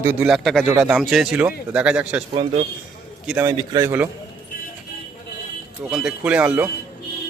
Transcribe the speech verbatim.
দু লাখ টাকা জোড়া দাম চেয়েছিল, তো দেখা যাক শেষ পর্যন্ত কী দামে বিক্রয় হলো। তো ওখান থেকে খুলে আনলো,